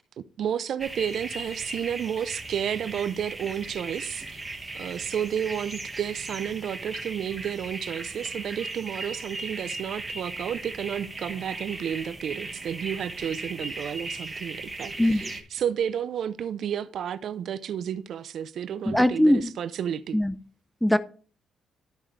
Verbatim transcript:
Most of the parents I have seen are more scared about their own choice. Uh, so they want their son and daughters to make their own choices so that if tomorrow something does not work out, they cannot come back and blame the parents that you had chosen the girl or something like that. Mm. So they don't want to be a part of the choosing process. They don't want to I take the think, responsibility. yeah, that